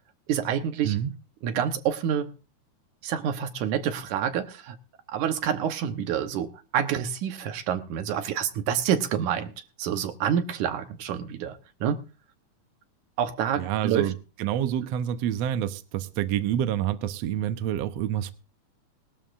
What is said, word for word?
Ist eigentlich Mhm. 'ne ganz offene, ich sage mal, fast schon nette Frage, aber das kann auch schon wieder so aggressiv verstanden werden, so: „Ah, wie hast 'n das jetzt gemeint?“ So so anklagend schon wieder, ne? Auch da Ja, läuft also, genau so kann's natürlich sein, dass dass der Gegenüber dann hat, dass du eventuell auch irgendwas